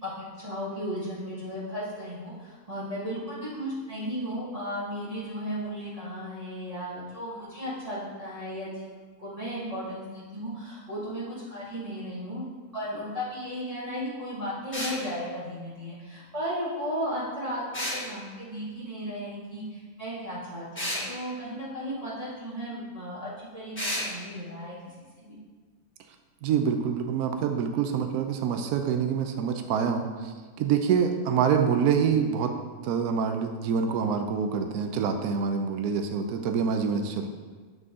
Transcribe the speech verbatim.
अपेक्षाओं की उलझन में जो है फँस गई हूँ और मैं बिल्कुल भी खुश नहीं हूँ। अ, मेरे जो है मूल्य कहाँ है या जो मुझे अच्छा लगता है या जिनको मैं इम्पोर्टेंस देती हूँ, वो तो मैं कुछ कर ही नहीं रही हूँ। और उनका भी यही कहना है कि कोई बातें हो जाएगा धीरे-धीरे। पर वो अंतरात्मा में झाँक के देख ही नहीं रहे हैं कि मैं क्या चाहती हूँ। तो कहीं न कहीं मदद जो है अ, अच्छी तरीके से नहीं मिल रहा है किसी से भी। जी, बिल्कुल, बिल्कुल। मैं आपकी बात बिल्कुल समझ पाया कि समस्या कहीं न कहीं मैं समझ पाया हूँ कि देखिए हमारे मूल्य ही बहुत ज़्यादा हमारे लिए जीवन को हमारे को वो करते हैं, चलाते हैं, हमारे मूल्य जैसे होते हैं तभी हमारा जीवन चल